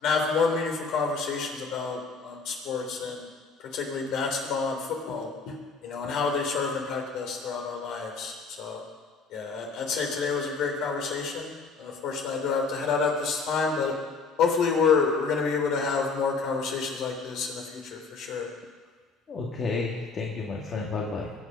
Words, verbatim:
and have more meaningful conversations about um, sports and particularly basketball and football, you know, and how they sort of impacted us throughout our lives. So, yeah, I'd say today was a great conversation. Unfortunately, I do have to head out at this time, but hopefully we're, we're going to be able to have more conversations like this in the future, for sure. Okay, thank you, my friend. Bye bye.